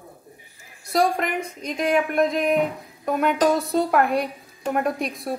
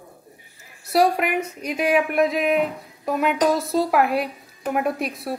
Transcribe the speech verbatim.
so friends, इथे आपलं जे टोमॅटो सूप आहे, टोमॅटो थिक सूप,